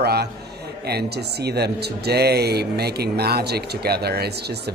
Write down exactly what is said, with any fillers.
and to see them today making magic together, it's just a